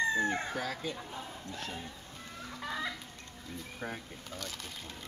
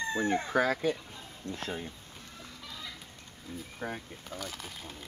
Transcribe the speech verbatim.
when you crack it, let me show you. When you crack it, I like this one.